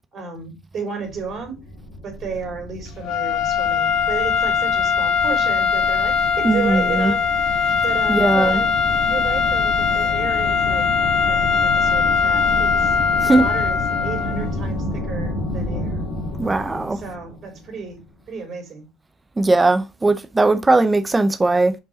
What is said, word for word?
Um, they wanna do 'em, but they are least familiar with swimming. But it's, like, such a small portion that they're like, "I can do it," you know? Mhm. But, uh, Yeah. but you're right though that the air is like I I got this nerdy fact, it's water is eight hundred times thicker than air. Wow. So, that's pretty pretty amazing. Yeah, which that would probably make sense why